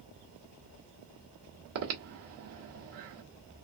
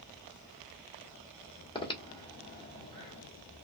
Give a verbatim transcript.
(no speech)